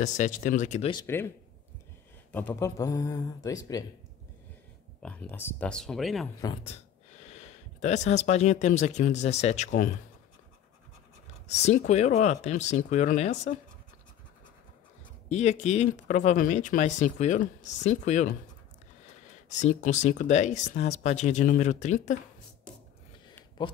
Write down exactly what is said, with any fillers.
dezessete, temos aqui dois prêmios. Pam, pam, pam, pam, dois prêmios. Ah, não dá, dá sombra aí não, pronto. Então essa raspadinha temos aqui um dezessete com cinco euros, ó, temos cinco euros nessa. E aqui provavelmente mais cinco euros, cinco euros. cinco com cinco, dez, na raspadinha de número trinta.